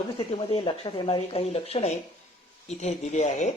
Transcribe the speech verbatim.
स्थितीमध्ये लक्षात येणारी काही लक्षणे इथे दिली आहेत.